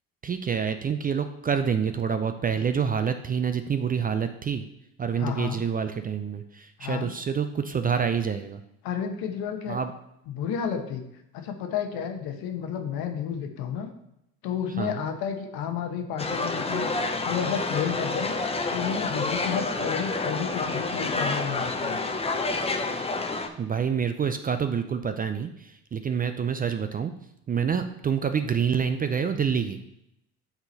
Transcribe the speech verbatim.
ठीक है, I think ये लोग कर देंगे थोड़ा बहुत। पहले जो हालत थी ना, जितनी बुरी हालत थी अरविंद हाँ हाँ केजरीवाल के टाइम में, शायद हाँ। उससे तो कुछ सुधार आ ही जाएगा। अरविंद केजरीवाल क्या है, आप। बुरी हालत थी। अच्छा पता है क्या है, जैसे मतलब मैं न्यूज देखता हूँ ना, तो उसमें हाँ। आता है कि आम आदमी पार्टी की तरफ से ये मतलब क्लेम करते हैं कि हुकूमत कोविड उन्नीस के खिलाफ कुछ कर नहीं रही है। भाई मेरे को इसका तो बिल्कुल पता नहीं, लेकिन मैं तुम्हें सच बताऊं, मैं ना, तुम कभी ग्रीन लाइन पे गए हो दिल्ली की?